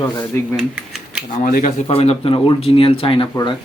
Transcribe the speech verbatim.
দেখবেন আমাদের কাছে পাবেন আপনারা অরিজিনাল চায়না প্রোডাক্ট।